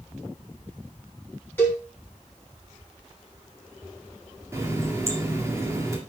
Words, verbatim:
(no speech)